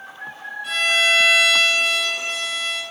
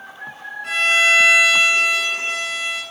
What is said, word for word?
(no speech)